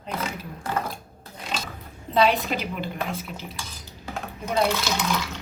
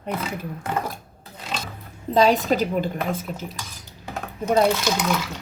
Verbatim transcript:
Ice கட்டி இந்த ice கட்டி போட்டுக்கலாம். ஐஸ் கட்டி இது கூட ஐஸ் கட்டி போட்டுக்கலாம்.